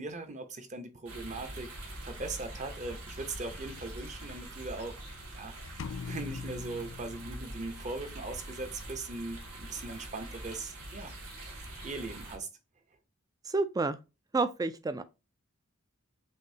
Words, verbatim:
hat und ob sich dann die Problematik verbessert hat. Äh, ich würde es dir auf jeden Fall wünschen, damit du da auch ja, nicht mehr so quasi mit den Vorwürfen ausgesetzt bist und ein bisschen entspannteres ja, Eheleben hast. Super, hoffe ich dann